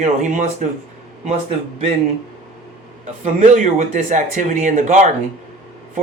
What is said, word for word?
you know, he must have must have been familiar with this activity in the garden